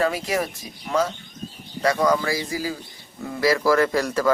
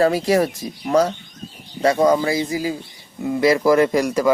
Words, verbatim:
আমি কে হচ্ছি? মা। দেখো আমরা ইজিলি বের করে ফেলতে পারি।